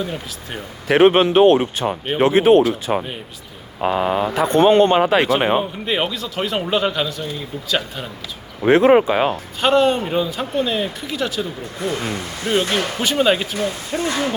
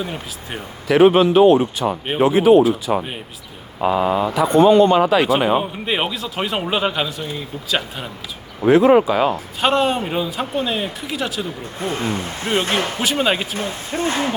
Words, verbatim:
이랑 비슷해요. 대로변도 오천, 육천, 여기도 오천, 육천. 네, 비슷해요. 아, 다 고만고만하다 그렇죠, 이거네요. 고만, 근데 여기서 더 이상 올라갈 가능성이 높지 않다는 거죠. 왜 그럴까요? 사람 이런 상권의 크기 자체도 그렇고 음. 그리고 여기 보시면 알겠지만 새로 지은